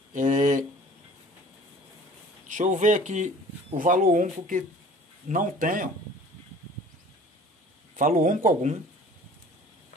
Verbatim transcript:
É, deixa eu ver aqui o valor único que não tem, ó. Valor único algum.